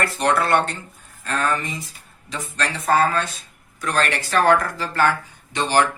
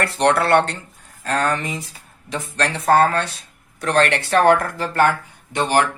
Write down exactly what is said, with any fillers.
It's water logging uh, means the when the farmers provide extra water to the plant, the water